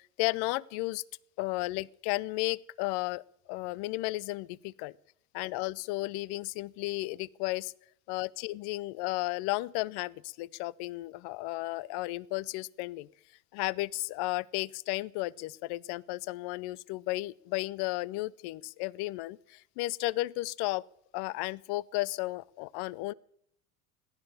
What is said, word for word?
They are not used, uh, like can make uh, uh, minimalism difficult. And also living simply requires uh, changing uh, long term habits like shopping uh, or impulsive spending habits. Uh, takes time to adjust. For example, someone used to buy buying uh, new things every month may struggle to stop uh, and focus on, on own